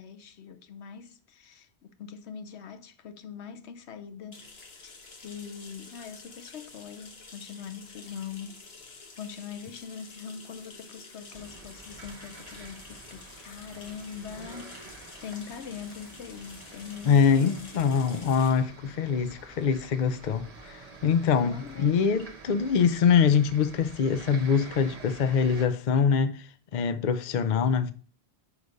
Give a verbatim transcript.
e o que mais, em questão midiática, o que mais tem saída. E, ah, eu super te apoio, continuar nesse ramo, continuar investindo nesse ramo. Quando você postou aquelas fotos do centro de fotografia, eu falei, caramba, tem talento isso aí. Tem... É, então, ó, fico feliz, fico feliz que você gostou. Então, e tudo isso, né? A gente busca esse, essa busca, tipo, essa realização, né? É, profissional, né?